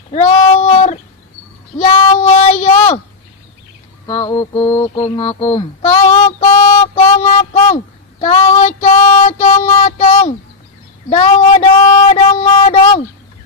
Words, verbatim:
Rô Dâu vô Cô cô cô ngô cung Cô cô cô ngô cung Cho cho cho ngô chung Đô đô đô ngô đôn